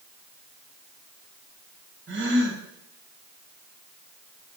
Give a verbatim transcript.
(no speech)